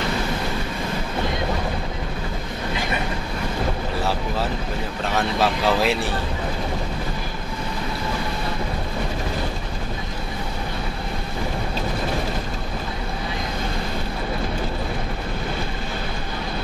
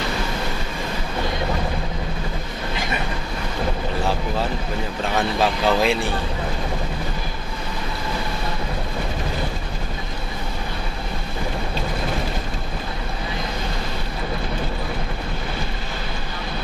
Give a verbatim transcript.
Pelabuhan penyeberangan Bakaweni.